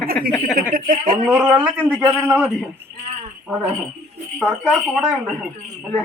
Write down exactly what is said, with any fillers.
തൊണ്ണൂറുകളിൽ ചിന്തിക്കാതിരുന്നാ മതി. അതെ, സർക്കാർ കൂടെ ഉണ്ട് അല്ലേ?